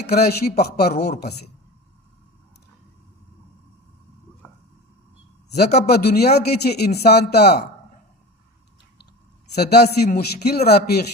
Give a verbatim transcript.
کراشي په خپل رور پسې. ځکه په دنیا کې چې انسان ته څه داسې مشکل را پیښ